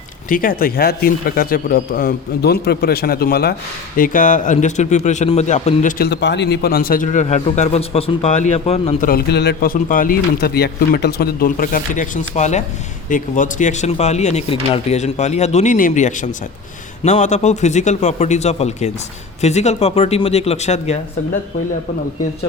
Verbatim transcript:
ठीक आहे. तर ह्या तीन प्रकारचे प्र दोन प्रिपरेशन आहे तुम्हाला. एका इंडस्ट्रियल प्रिपरेशनमध्ये आपण इंडस्ट्रियल तर पाहिली नाही, पण अनसॅच्युरेटेड हायड्रोकार्बन्सपासून पाहिली आपण, नंतर अल्किल हॅलाइडपासून पाहिली, नंतर रिॲक्टिव्ह मेटल्समध्ये दोन प्रकारचे रिॲक्शन्स पाहिल्या, एक वर्च रिॲक्शन पाहिली आणि एक रिग्नाल्ट रिएजंट पाहिली. ह्या दोन्ही नेम रिॲक्शन्स आहेत. नाव आता पाहू physical properties of alkanes. Physical प्रॉपर्टीमध्ये एक लक्षात घ्या, सगळ्यात पहिले आपण अल्केन्सच्या